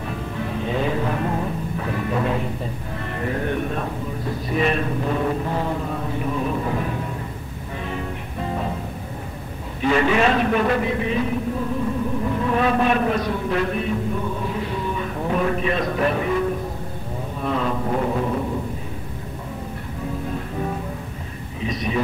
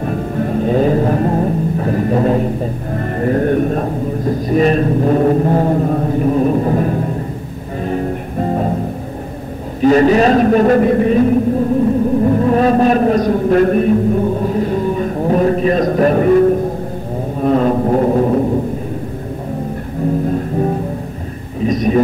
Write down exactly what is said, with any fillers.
El amor simplemente, el amor siendo mono, tiene algo de divino, amarlo es un delito, porque hasta es amor. Y si